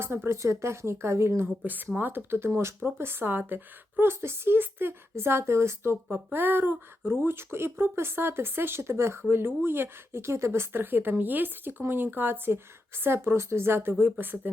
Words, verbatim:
Класно працює техніка вільного письма, тобто ти можеш прописати, просто сісти, взяти листок паперу, ручку і прописати все, що тебе хвилює, які в тебе страхи там є в тій комунікації, все просто взяти, виписати